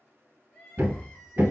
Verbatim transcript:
(no speech)